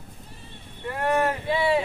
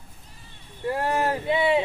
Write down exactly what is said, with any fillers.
Yeah. Yeah.